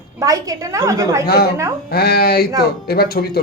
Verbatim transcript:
ভাই কেটে নাও, ভাই কেটে নাও। হ্যাঁ এই তো, এবার ছবি তো